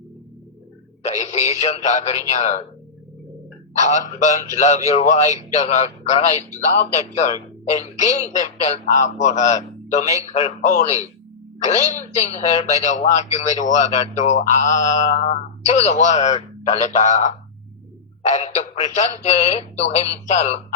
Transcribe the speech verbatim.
Sa Ephesians, sabi niya, husbands, love your wife just as Christ loved the church and gave himself up for her to make her holy, cleansing her by the washing with water to, uh, through the word, salita, and to present her to himself